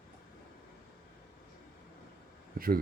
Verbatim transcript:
Şu